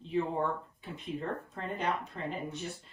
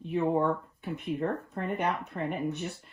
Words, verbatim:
your computer, print it out and print it, and just